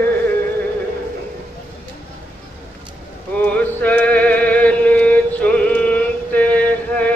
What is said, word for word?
Hussain